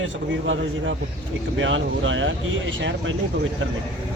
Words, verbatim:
ਸੁਖਬੀਰ ਬਾਦਲ ਜੀ ਦਾ ਇੱਕ ਬਿਆਨ ਹੋਰ ਆਇਆ ਕਿ ਇਹ ਸ਼ਹਿਰ ਪਹਿਲਾਂ ਹੀ ਪਵਿੱਤਰ ਨੇ।